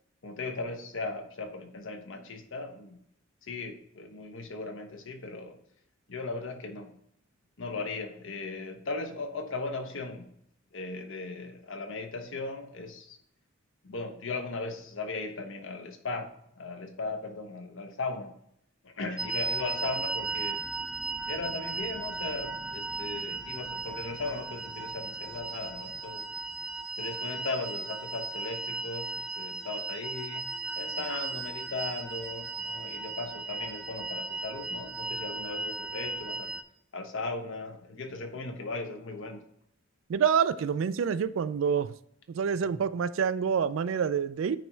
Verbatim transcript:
Como te digo, tal vez sea, sea por el pensamiento machista, mm, sí, pues, muy, muy seguramente sí, pero yo la verdad que no, no lo haría. Eh, tal vez o- otra buena opción eh, de, a la meditación es, bueno, yo alguna vez sabía ir también al spa, al spa, perdón, al, al sauna. Iba, iba al sauna porque era también bien, ¿no? O sea, este, ibas, a- porque en el sauna no puedes utilizar el celular, nada, ¿no? Entonces te desconectabas de los artefactos eléctricos, este, estabas ahí pensando, meditando, ¿no? Y de paso también es bueno para tu salud, ¿no? No sé si alguna vez vos lo has hecho, vas al, al sauna. Yo te recomiendo que vayas, es muy bueno. Mira, ahora que lo mencionas, yo cuando solía ser un poco más chango, a manera de, de ir,